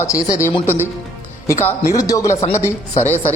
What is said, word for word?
చేసేది ఏముంటుంది? ఇక నిరుద్యోగుల సంగతి సరే సరే.